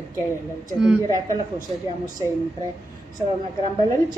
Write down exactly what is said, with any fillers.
Michele, cioè, mm. in diretta la conserviamo sempre, sarà una gran bella ricetta.